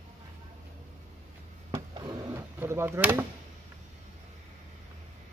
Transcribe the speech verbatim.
What about Ray?